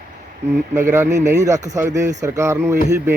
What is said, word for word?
ਨਿਗਰਾਨੀ ਨਹੀਂ ਰੱਖ ਸਕਦੇ। ਸਰਕਾਰ ਨੂੰ ਇਹੀ